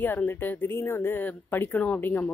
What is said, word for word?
இருந்துட்டு திடீர்னு வந்து படிக்கணும் அப்படிங்கும்போது